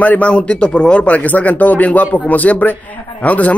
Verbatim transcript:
Mari, más juntitos, por favor, para que salgan todos bien guapos como siempre. ¿A dónde se